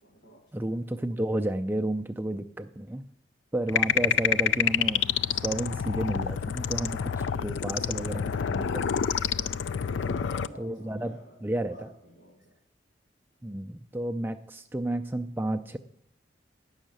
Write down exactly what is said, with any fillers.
Room तो फिर दो हो जाएंगे, रूम की तो कोई दिक्कत नहीं है। पर वहाँ पे ऐसा रहता कि हमें सर्विस सीधे मिल जाती है ना, तो हमें कुछ पार्सल वगैरह नहीं करना पड़ता, तो वो ज़्यादा बढ़िया रहता। हम्म, तो मैक्स टू मैक्स हम पाँच